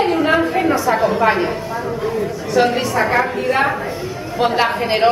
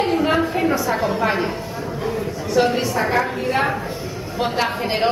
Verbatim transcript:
Un ángel nos acompaña, sonrisa cándida, bondad generosa.